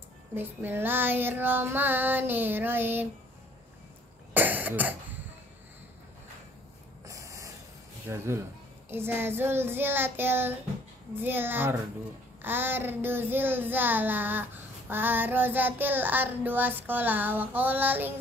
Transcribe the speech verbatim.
Bismillahirrahmanirrahim. Izazul. Izazul zilatil zilat. Ardu. Ardu zilzala. Wa rozatil ardu asqala wa qawla